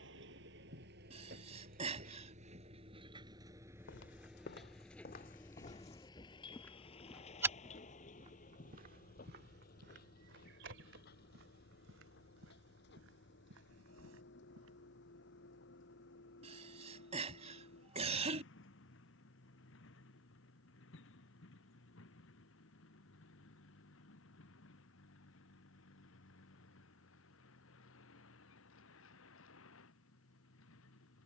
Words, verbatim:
(no speech)